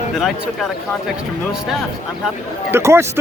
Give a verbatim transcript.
that I took out of context from those staffs. I'm happy with it. The court's